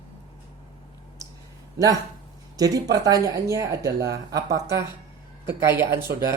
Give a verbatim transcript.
Nah, jadi pertanyaannya adalah apakah kekayaan saudara